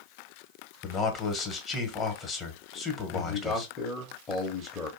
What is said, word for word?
The Nautilus's chief officer supervised us. When we got there, all was dark.